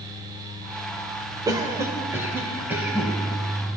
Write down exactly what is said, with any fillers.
(no speech)